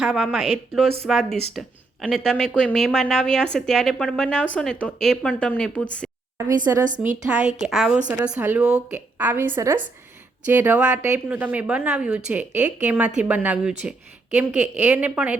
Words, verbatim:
ખાવામાં એટલો સ્વાદિષ્ટ, અને તમે કોઈ મહેમાન આવ્યા હશે ત્યારે પણ બનાવશો ને તો એ પણ તમને પૂછશે આવી સરસ મીઠાઈ કે આવો સરસ હલવો કે આવી સરસ જે રવા ટાઈપનું તમે બનાવ્યું છે એ કેમાંથી બનાવ્યું છે, કેમ કે એને પણ